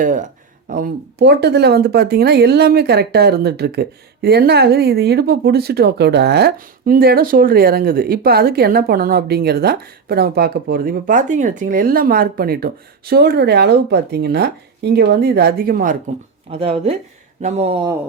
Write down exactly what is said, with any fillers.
போட்டதில் வந்து பார்த்திங்கன்னா எல்லாமே கரெக்டாக இருந்துகிட்ருக்கு. இது என்ன ஆகுது, இது இடுப்பை பிடிச்சிட்டோம் கூட இந்த இடம் ஷோல்டர் இறங்குது. இப்போ அதுக்கு என்ன பண்ணணும் அப்படிங்கிறது தான் இப்போ நம்ம பார்க்க போகிறது. இப்போ பார்த்தீங்கன்னு வச்சிங்களேன், எல்லாம் மார்க் பண்ணிட்டோம். ஷோல்டருடைய அளவு பார்த்திங்கன்னா இங்கே வந்து இது அதிகமாக இருக்கும். அதாவது நம்ம